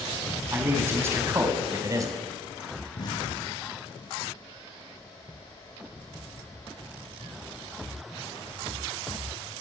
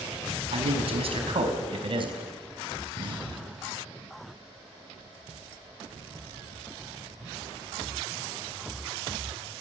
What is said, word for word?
I need to see Mister Coat, if it isn't.